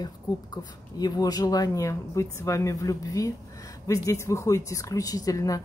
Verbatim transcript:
кубков, его желание быть с вами в любви. Вы здесь выходите исключительно